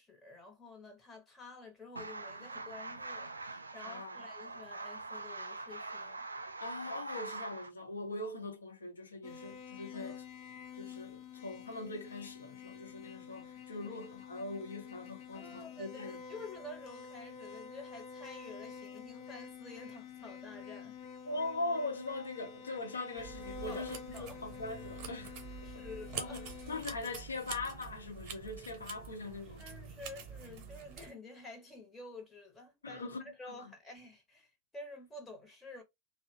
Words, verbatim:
始，然后呢，它塌了之后就没再关注了，然后后来就喜欢爱搜的吴世勋。哦哦，我知道，我知道，我我有很多同学就是也是就是在就是从他们最开始的时候，就是那个时候就是鹿晗还有吴亦凡和黄子华都对对，开始。就是那时候开始的，就还参与了行星范四叶稻草大战。哦哦，我知道这个，对，我知道这个视频，我当时看了好酸的。是的，当时还在贴吧发，是不是？就贴吧互相那种。是是是，就是感觉还挺幼稚的，但是那时候还，哎，就是不懂事。